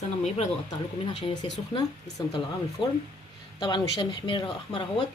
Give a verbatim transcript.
استنى لما يبرد واقطع لكم منها عشان هي سخنه لسه مطلعاها من الفرن. طبعا وشها محمر احمر اهوت.